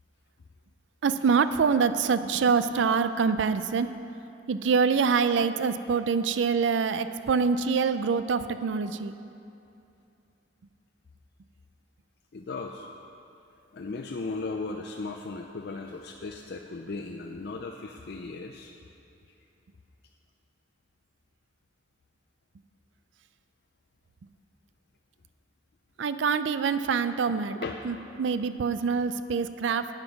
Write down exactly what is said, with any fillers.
A smartphone that's such a star comparison. It really highlights a potential uh, exponential growth of technology. It does, and it makes you wonder what the smartphone equivalent of space tech will be in another fifty years. I can't even fathom it. M- Maybe personal spacecraft